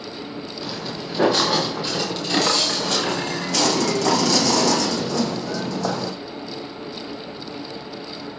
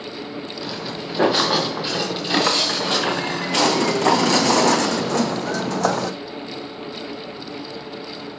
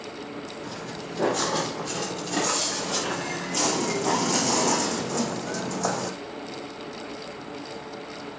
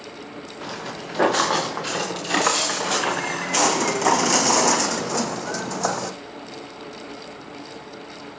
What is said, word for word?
(no speech)